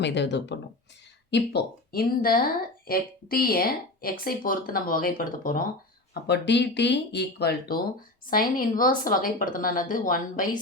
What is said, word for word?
இதை இது பண்ணும். இப்போது இந்த எக் டீயை எக்ஸை பொறுத்து நம்ம வகைப்படுத்த போகிறோம். அப்போ DD equal to sine inverse வகைப்படுத்தினானது one by